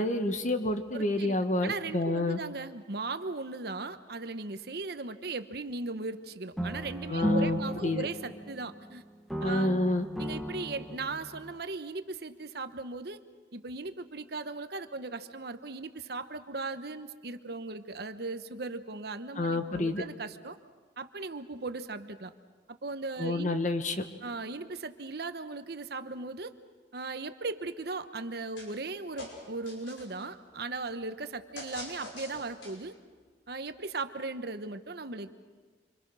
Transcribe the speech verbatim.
அது ருசிய பொறுத்து வேரி ஆகும். ஆனா இப்ப ரெண்டும் ஒண்ணு தாங்க. மாவு ஒண்ணு தான். அதுல நீங்க செய்றது மட்டும் எப்படின்னு நீங்க முயற்சிக்கணும். ஆனா ரெண்டுமே ஆ ஒரே மாவு, புரியுது. ஒரே சத்து தான். ஆ, ஆ ஆ. நீங்க இப்படி எ நான் சொன்ன மாரி இனிப்பு சேர்த்து சாப்பிடும்போது, இப்ப இனிப்பு பிடிக்காதவங்களுக்கு அது கொஞ்சம் கஷ்டமா இருக்கும். இனிப்பு சாப்பிடக்கூடாதுன்னு ஸ் இருக்கிறவங்களுக்கு, அதாவது சுகர் இருக்கவங்க, அந்த ஆ மாரி புரியுது. இருக்கிறவங்களுக்கு அது கஷ்டம். அப்ப நீங்க உப்பு போட்டு சாப்பிட்டுக்கலாம். அப்போ அந்த ஓ! இனி நல்ல விஷயம். ஆ இனிப்பு சத்து இல்லாதவங்களுக்கு இத சாப்பிடும்போது, ஆ எப்படி பிடிக்குதோ அந்த ஒரே ஒரு ஒரு உணவு தான். ஆனா, அதுல இருக்க சத்து எல்லாமே அப்படியே தான் வரப்போது. அ எப்படி சாப்பிடுறேன்றது மட்டும் நம்மளுக்கு